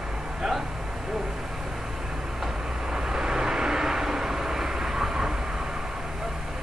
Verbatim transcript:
Ja? Jo.